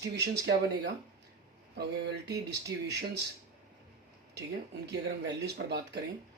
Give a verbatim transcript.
distributions क्या बनेगा, probability distributions, ठीक है, उनकी अगर हम वैल्यूज़ पर बात करें